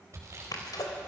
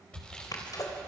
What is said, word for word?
(no speech)